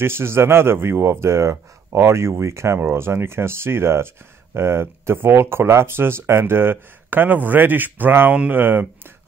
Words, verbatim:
This is another view of the R U V cameras, and you can see that uh, the wall collapses and the kind of reddish brown uh,